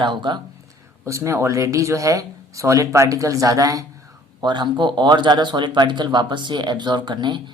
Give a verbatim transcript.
होगा उसमें ऑलरेडी जो है सॉलिड पार्टिकल ज़्यादा हैं और हमको और ज़्यादा सॉलिड पार्टिकल वापस से एब्जॉर्ब करने